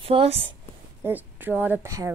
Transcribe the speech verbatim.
First, let's draw the parrot.